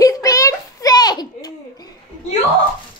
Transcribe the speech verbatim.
He's being sick! You!